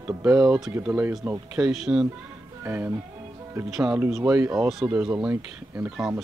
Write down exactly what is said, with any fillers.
the bell to get the latest notification. And if you're trying to lose weight, also there's a link in the comments